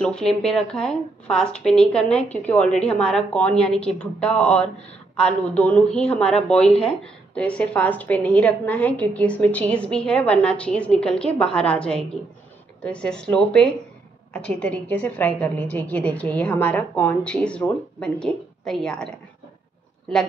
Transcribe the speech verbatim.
Low flame पे रखा है, फास्ट पे नहीं करना है क्योंकि ऑलरेडी हमारा कॉर्न यानी कि भुट्टा और आलू दोनों ही हमारा बॉईल है, तो इसे फास्ट पे नहीं रखना है क्योंकि इसमें चीज़ भी है, वरना चीज़ निकल के बाहर आ जाएगी। तो इसे स्लो पे अच्छी तरीके से फ्राई कर लीजिए। ये देखिए, ये हमारा कॉर्न चीज़ रोल बनके तैयार है। लग